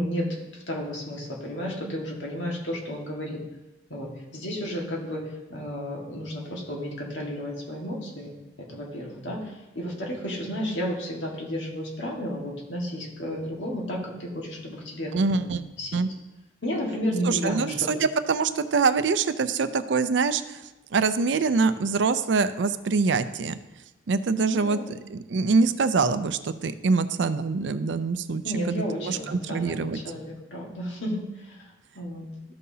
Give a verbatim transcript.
Нет второго смысла, понимаешь, что ты уже понимаешь то, что он говорит. Вот. Здесь уже как бы э, нужно просто уметь контролировать свои эмоции. Это во-первых, да. И во-вторых, еще, знаешь, я вот всегда придерживаюсь правила, вот относись к другому так, как ты хочешь, чтобы к тебе Мгм, относились. мгм. Мне, например, не Слушай, ну, приятно, что судя по тому, что ты говоришь, это все такое, знаешь, размеренно взрослое восприятие. Это даже вот ну, и не сказала бы, что ты эмоциональная в данном случае, нет, когда я ты можешь очень эмоциональный контролировать. человек, правда. Вот.